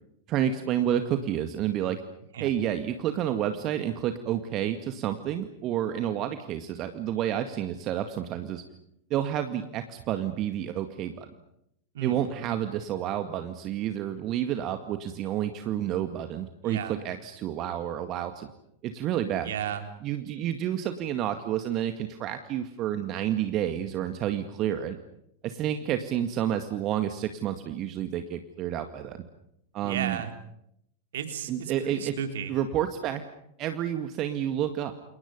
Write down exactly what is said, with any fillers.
trying to explain what a cookie is and then be like, "Hey, Yeah. yeah, you click on a website and click OK to something," or in a lot of cases, I the way I've seen it set up sometimes is they'll have the X button be the OK button. They won't Mm. have a disallow button, so you either leave it up, which is the only true no button, or you click Yeah. X to allow or allow to it's really bad. Yeah. You d you do something innocuous, and then it can track you for ninety days or until you clear it. I think I've seen some as long as six months, but usually they get cleared out by then. Um, Yeah. It's and it's it pretty it it spooky. reports back everything you look up.